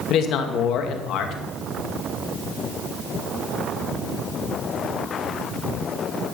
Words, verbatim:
But is not war an art?